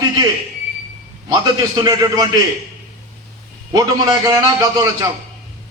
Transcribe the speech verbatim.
మద్దతు ఇస్తున్నటువంటి కూటమి నాయకులైనా గతంలో